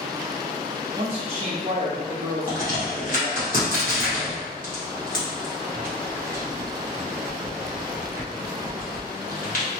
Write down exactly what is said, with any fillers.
Once she inquired what the girl was